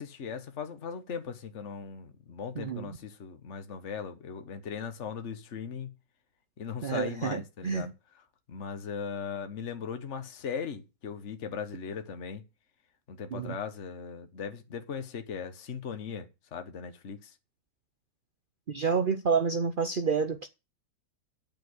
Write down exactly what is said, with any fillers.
assisti essa faz, um- faz um tempo, assim, que eu não. Um bom tempo que eu não Uhum. assisto mais novela. Eu entrei nessa onda do streaming e não saí mais, tá ligado? Mas ah, me lembrou de uma série que eu vi, que é brasileira também, um tempo Uhum. atrás. ah, deve, deve conhecer, que é Sintonia, sabe, da Netflix. Já ouvi falar, mas eu não faço ideia do que.